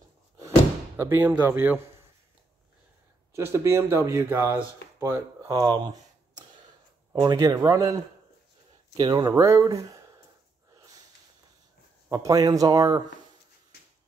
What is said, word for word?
a B M W. Just a B M W, guys. But um, I want to get it running, get it on the road. My plans are